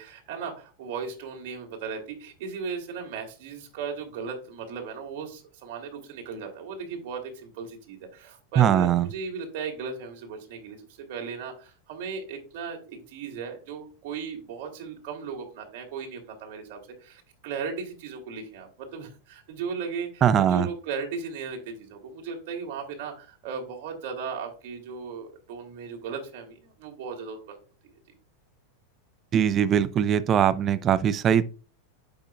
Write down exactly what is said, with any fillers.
है ना? Voice tone नहीं हमें पता रहती। इसी वजह से ना मैसेजेस का जो गलत मतलब है ना, वो स सामान्य रूप से निकल जाता है। वो देखिए बहुत एक सिंपल सी चीज़ है। पर हाँ, मुझे ये भी लगता है गलतफ़हमी से बचने के लिए सबसे पहले ना हमें एक ना एक चीज़ है जो कोई बहुत से कम लोग अपनाते हैं, कोई नहीं अपनाता मेरे हिसाब से, क्लैरिटी से चीज़ों को लिखें आप। मतलब जो लगे हाँ, जो हाँ। लोग क्लैरिटी से नहीं लिखते चीज़ों को, मुझे लगता है कि वहाँ पे ना अ, बहुत ज़्यादा आपकी जो टोन में जो गलतफ़हमी है, वो बहुत ज़्यादा उत्पन्न होती है। जी। जी, जी, बिल्कुल, ये तो आपने काफ़ी सही